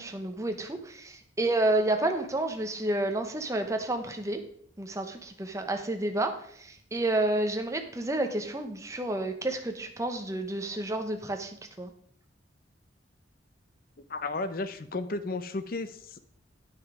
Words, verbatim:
sur nos goûts et tout. Et euh, il n'y a pas longtemps, je me suis euh, lancée sur les plateformes privées. Donc c'est un truc qui peut faire assez débat. Et euh, j'aimerais te poser la question sur euh, qu'est-ce que tu penses de, de ce genre de pratique, toi? Alors là, déjà, je suis complètement choqué.